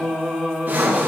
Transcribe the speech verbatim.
(no speech)